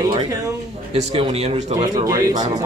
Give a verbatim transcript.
Right. His skill when he enters the left or right. If I have him